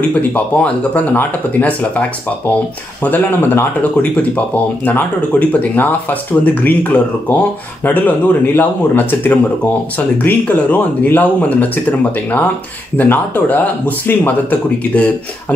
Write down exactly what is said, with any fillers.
கொடி பற்றி பார்ப்போம். அதுக்கப்புறம் அந்த நாட்டை பற்றின சில ஃபேக்ட்ஸ் பார்ப்போம். முதல்ல நம்ம இந்த நாட்டோட கொடி பற்றி பார்ப்போம். இந்த நாட்டோட கொடி பார்த்தீங்கன்னா ஃபர்ஸ்ட் வந்து கிரீன் கலர் இருக்கும், நடுவில் வந்து ஒரு நிலாவும் ஒரு நட்சத்திரம் இருக்கும். ஸோ அந்த கிரீன் கலரும் அந்த நிலாவும் அந்த நட்சத்திரம் பார்த்தீங்கன்னா இந்த நாட்டோட முஸ்லீம் மதத்தை குறிக்குது.